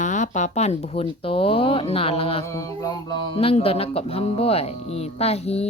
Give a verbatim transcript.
papa buhun to na lang aku nang don akop ham boy i ta hi